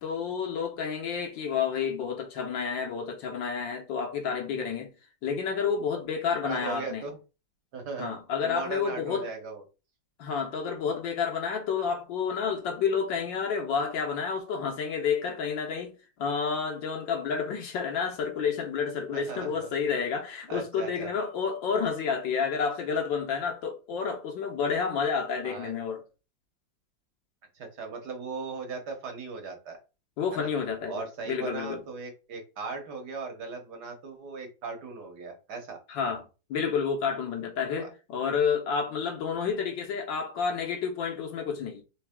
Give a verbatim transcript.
तो लोग कहेंगे कि वाह भाई बहुत अच्छा बनाया है, बहुत अच्छा बनाया है, तो आपकी तारीफ भी करेंगे। लेकिन अगर वो बहुत बेकार बस बनाया हो गया आपने, तो हाँ अगर आपने मॉडर्न वो आर्ट हो बहुत, जाएगा वो। हाँ तो अगर बहुत बेकार बनाया तो आपको ना तब भी लोग कहेंगे अरे वाह क्या बनाया, उसको हंसेंगे देखकर कहीं ना कहीं। अ, जो उनका ब्लड प्रेशर है ना, सर्कुलेशन, ब्लड सर्कुलेशन वो सही रहेगा। उसको अच्छा देखने अच्छा। में और और हंसी आती है। अगर आपसे गलत बनता है ना तो और उसमें बढ़िया मजा आता है देखने हाँ में, और अच्छा अच्छा, मतलब वो हो जाता है, फनी हो जाता है वो है फनी ना। हो जाता है। और सही बिल्कुल बनाओ बिल्कुल। तो एक एक आर्ट हो गया, और गलत बना तो वो एक कार्टून हो गया ऐसा। हाँ बिल्कुल, वो कार्टून बन जाता है अरे फिर। वाह। और आप मतलब दोनों ही तरीके से, आपका नेगेटिव पॉइंट उसमें कुछ नहीं।